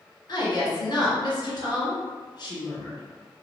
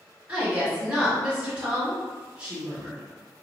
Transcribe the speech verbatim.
"I guess not, Mister Tom," she murmured.